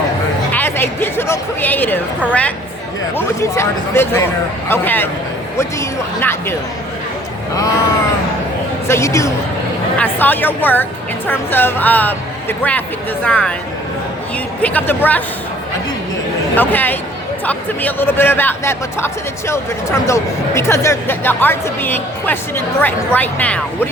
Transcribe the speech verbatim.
As a digital creative, correct? Yeah. What would you tell? Visual. Okay. What do you not do? Um. So you do. I saw your work in terms of uh, the graphic design. You pick up the brush. I do. Yeah, yeah. Okay. Talk to me a little bit about that, but talk to the children in terms of, because the, the arts are being questioned and threatened right now. What do